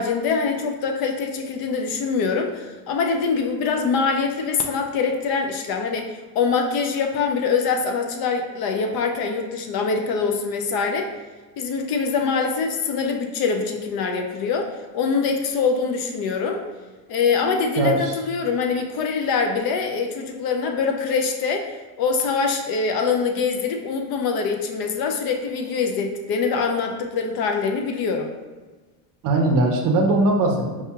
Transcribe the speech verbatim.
Hani çok da kaliteli çekildiğini de düşünmüyorum. Ama dediğim gibi bu biraz maliyetli ve sanat gerektiren işler. Hani o makyajı yapan bile özel sanatçılarla yaparken yurt dışında, Amerika'da olsun vesaire. Bizim ülkemizde maalesef sınırlı bütçeyle bu çekimler yapılıyor. Onun da etkisi olduğunu düşünüyorum. Ee, ama dediğine evet. katılıyorum. Hani bir Koreliler bile e, çocuklarına böyle kreşte o savaş e, alanını gezdirip unutmamaları için mesela sürekli video izlettiklerini ve anlattıkları tarihlerini biliyorum. Aynen yani işte ben de ondan bahsettim.